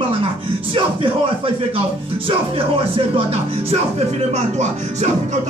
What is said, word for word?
Se eu ferro é faz fecal. Se eu ferro é ser dota. Se eu ferro é filho matou. Se eu